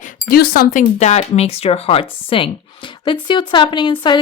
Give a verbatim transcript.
do something that makes your heart sing. Let's see what's happening inside